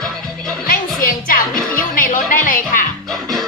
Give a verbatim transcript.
เร่งเสียงจากวิทยุในรถได้เลยค่ะ